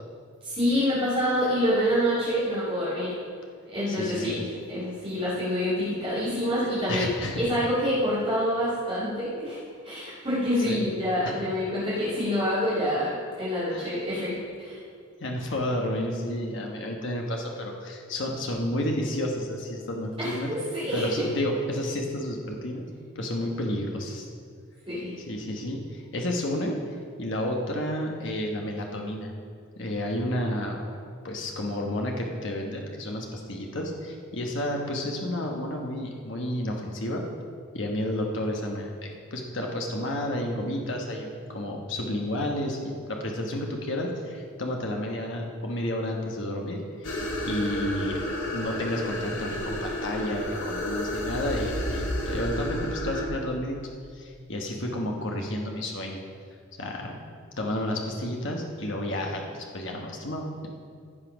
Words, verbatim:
Sí, me ha pasado y luego en la noche no puedo dormir. Sí, sí, Entonces sí. sí, esas sí las tengo identificadísimas y también es algo que he cortado bastante, porque Sí. sí, ya ya me di cuenta que si lo hago ya en la noche F. Ya no puedo dormir, sí, a mí a mí también me pasa, pero son son muy deliciosas las siestas nocturnas, pero son, Sí. digo, esas siestas vespertinas, pero son muy peligrosas. Sí. Sí, sí, sí. Esa es una, y la otra, eh, la melatonina. Eh, hay una, pues, como hormona que te venden, que son las pastillitas, y esa, pues, es una hormona muy muy inofensiva, y a mí el doctor esa me eh, pues, te la puedes tomar, hay gomitas, hay como sublinguales, y la presentación que tú quieras, tómatela media o media hora antes de dormir, y no tengas contacto ni con pantalla, ni con luz, ni nada, y y eventualmente, pues, te vas a quedar dormidito. Y así fui como corrigiendo mi sueño. O sea, tomando las pastillitas y luego ya después ya no me las tomaba.